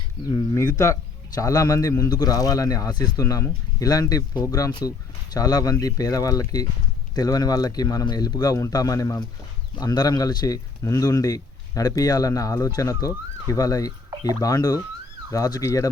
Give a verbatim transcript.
మిగతా చాలామంది ముందుకు రావాలని ఆశిస్తున్నాము. ఇలాంటి ప్రోగ్రామ్స్ చాలామంది పేదవాళ్ళకి, తెలియని వాళ్ళకి మనం హెల్ప్గా ఉంటామని మనం అందరం కలిసి ముందుండి నడిపించాలన్న ఆలోచనతో ఇవాళ ఈ బాండు రాజుకి ఇవ్వడం